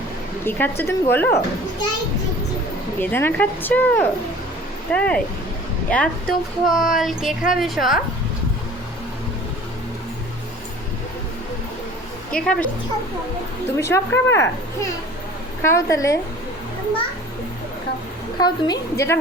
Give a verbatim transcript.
কি খাচ্ছ তুমি বলো? বেদানা খাচ্ছ? তাই? এত ফল কে খাবে? সব কে খাবে? তুমি সব খাবা? খাও তাহলে, খাও তুমি যেটা